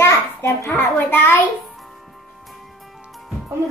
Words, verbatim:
That's the paradise.